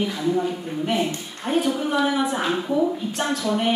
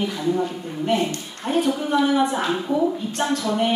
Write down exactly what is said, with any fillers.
가능하기 때문에 아예 접근 가능하지 않고 입장 전에